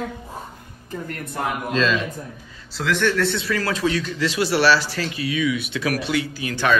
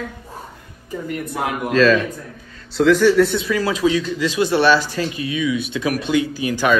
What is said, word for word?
Gonna be insane. Yeah. Insane. So this is this is pretty much what you. This was the last tank you used to complete the entire